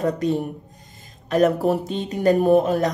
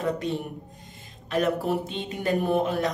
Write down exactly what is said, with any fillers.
rating. Alam kong titingnan mo ang lahat